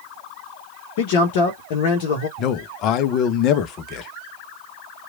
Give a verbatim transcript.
He jumped up and ran to the hole. No, I will never forget.